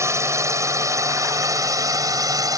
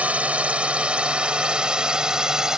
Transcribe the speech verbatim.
(no speech)